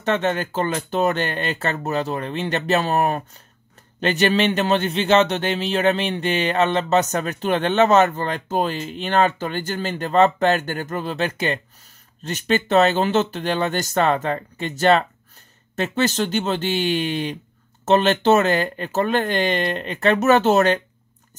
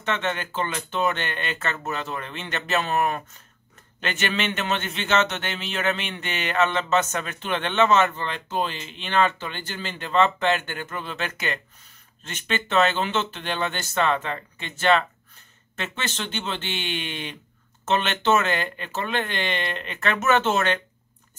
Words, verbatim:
del collettore e carburatore, quindi abbiamo leggermente modificato dei miglioramenti alla bassa apertura della valvola, e poi in alto leggermente va a perdere, proprio perché rispetto ai condotti della testata, che già per questo tipo di collettore e, coll e carburatore